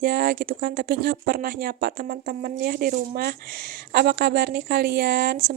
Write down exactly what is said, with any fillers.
aja gitu kan, tapi nggak pernah nyapa teman-teman ya di rumah. Apa kabar nih kalian?